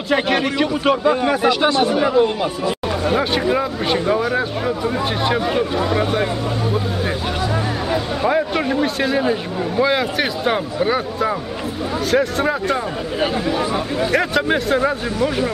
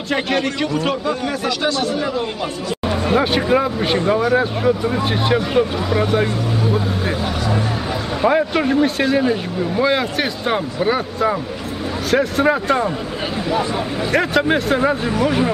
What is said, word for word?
Çekerik ki bu torpak mesajlamasın ne de olmasın. Наших кладбищах говорят, что тридцать семь соток продают. Вот здесь. А я тоже Меселенович был. Мой отец там, брат там, сестра там. Это место разве можно